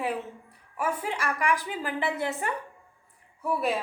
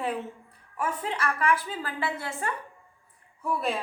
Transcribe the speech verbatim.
हूँ और फिर आकाश में मंडल जैसा हो गया।